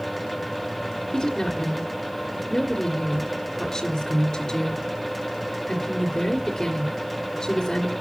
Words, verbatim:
He did not know, nobody knew what she was going to do, and from the very beginning she was under